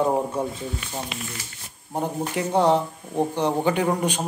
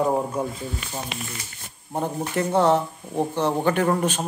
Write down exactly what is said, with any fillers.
వర్గాలకు చెందింది. మనకు ముఖ్యంగా ఒక ఒకటి రెండు